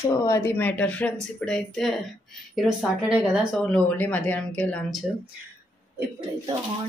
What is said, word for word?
So అది matter friends. ఇప్పుడైతే ఈరోజు సాటర్డే కదా, సో ఓన్లీ మధ్యాహ్నంకే లంచ్. ఇప్పుడైతే ఆన్